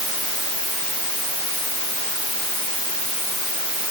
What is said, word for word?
(no speech)